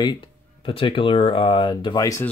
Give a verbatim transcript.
particular uh, devices